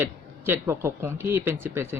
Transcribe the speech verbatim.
เจ็ดบวกหกคงที่เป็นสิบเอ็ดเซน